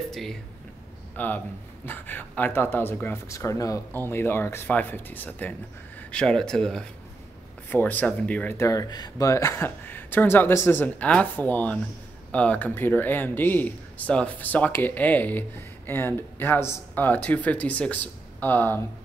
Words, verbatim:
fifty. Um, I thought that was a graphics card. No, only the R X five fifty is a thing. Shout out to the four seventy right there. But turns out this is an Athlon uh, computer, A M D stuff, socket A, and it has uh, two fifty-six um,